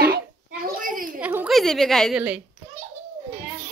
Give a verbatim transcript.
હું કઈ જઈ ભેગા